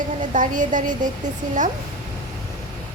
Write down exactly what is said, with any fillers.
এখানে দাঁড়িয়ে দাঁড়িয়ে দেখতেছিলাম